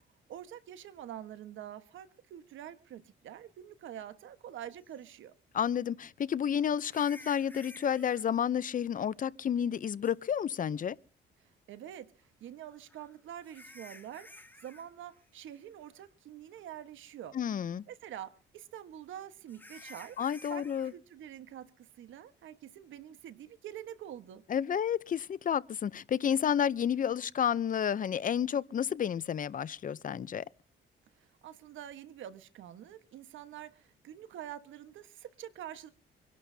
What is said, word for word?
Ortak yaşam alanlarında farklı kültürel pratikler günlük hayata kolayca karışıyor. Anladım. Peki bu yeni alışkanlıklar ya da ritüeller zamanla şehrin ortak kimliğinde iz bırakıyor mu sence? Evet, yeni alışkanlıklar ve ritüeller zamanla şehrin ortak kimliğine yerleşiyor. Hımm. Mesela İstanbul'da simit ve çay Ay, farklı doğru. kültürlerin katkısıyla herkesin benimsediği bir gelenek oldu. Evet, kesinlikle haklısın. Peki insanlar yeni bir alışkanlığı, hani, en çok nasıl benimsemeye başlıyor sence? Aslında yeni bir alışkanlık, insanlar günlük hayatlarında sıkça